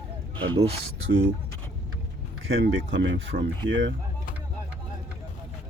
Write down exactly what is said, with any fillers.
But those two can be coming from here.